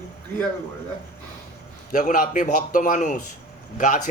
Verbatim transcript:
Clear করে দেয়। দেখুন আপনি ভক্ত মানুষ, গাছে